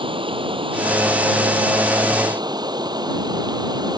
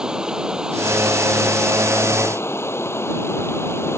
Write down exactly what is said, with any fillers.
(no speech)